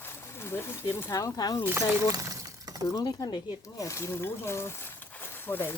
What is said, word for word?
เบิดเต็มทั้งทั้งมีใส่บ่ถึงไม่ขั้นได้เฮ็ดเนี่ยกินรู้แฮงบ่ได้